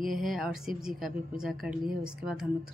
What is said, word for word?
ये है और शिव जी का भी पूजा कर लिए। उसके बाद हम लोग